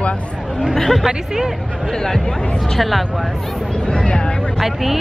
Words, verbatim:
How do you say it? Chilaguas. Chilaguas. Yeah. I think